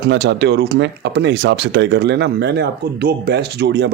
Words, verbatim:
रखना चाहते हो रूफ में अपने हिसाब से तय कर लेना। मैंने आपको दो बेस्ट जोड़ियाँ